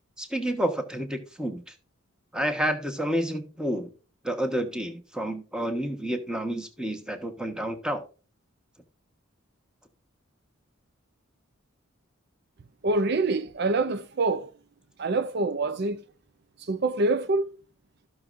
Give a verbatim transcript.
Speaking of authentic food, I had this amazing po the other day from a new Vietnamese place that opened downtown. Oh, really? I love the pho. I love pho. Was it super flavorful?